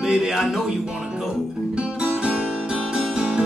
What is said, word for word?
Baby, I know you wanna go.